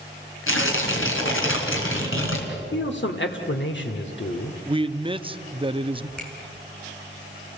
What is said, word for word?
Feel some explanation is due. We admit that it is